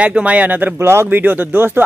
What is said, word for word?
Back to my another blog video. तो दोस्तों